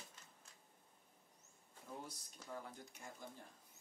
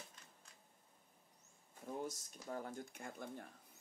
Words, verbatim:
Terus kita lanjut ke headlampnya.